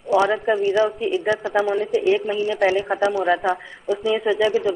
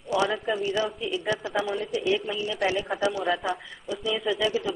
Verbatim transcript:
औरत का वीजा उसकी इद्दत खत्म होने से एक महीने पहले खत्म हो रहा था, उसने ये सोचा कि